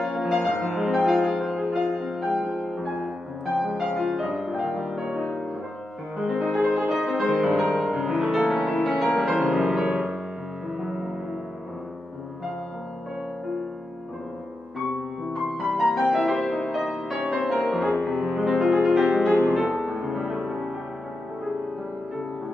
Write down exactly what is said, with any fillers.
(no speech)